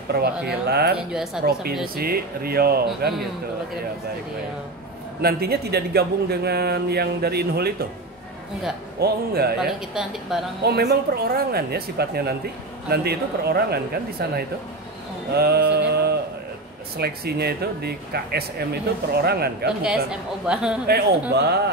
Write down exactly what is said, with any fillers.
perwakilan provinsi Riau, mm-hmm, kan gitu. Ya, baik, baik. Nantinya tidak digabung dengan yang dari Inhul itu? Enggak. Oh, enggak. Paling ya. Kita nanti barang. Oh, memang perorangan ya sifatnya nanti. Apa nanti itu perorangan kan di sana itu. Oh, uh, seleksinya itu di K S M itu perorangan kan? Bukan K S M O B A. Eh O B A.